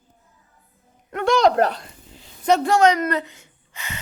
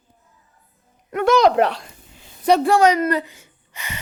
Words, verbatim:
No dobra, zagrałem